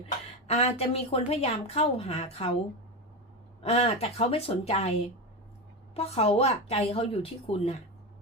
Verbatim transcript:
อาจจะมีคนพยายามเข้าหาเขาอ่าแต่เขาไม่สนใจเพราะเขาอะใจเขาอยู่ที่คุณน่ะ